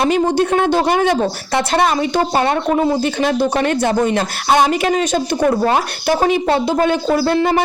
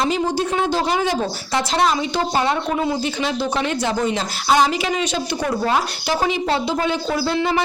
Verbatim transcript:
আমি মুদিখানার দোকানে যাব? তাছাড়া আমি তো পাড়ার কোনো মুদিখানার দোকানে যাবই না, আর আমি কেন এসব তো করবো? তখনই পদ্ম বলে, করবেন না